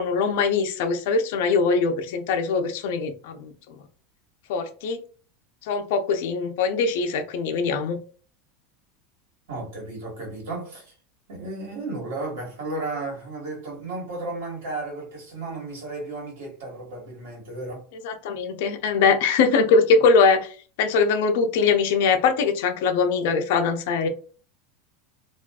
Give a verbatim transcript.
non l'ho mai vista questa persona, io voglio presentare solo persone che hanno, insomma, forti. Sono un po' così, un po' indecisa e quindi vediamo. Ho capito, ho capito. E nulla, vabbè, allora ho detto non potrò mancare perché sennò non mi sarei più amichetta probabilmente, vero? Esattamente, eh beh, anche perché quello è, penso che vengono tutti gli amici miei, a parte che c'è anche la tua amica che fa la danza aerea.